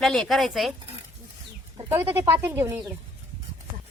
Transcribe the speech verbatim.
आपल्याला हे करायचंय तर कविता ते पातेल घेऊन इकडे